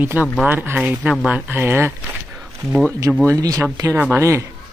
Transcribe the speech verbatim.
Itna mar hai itna mar hai jumoli bi shamthera mane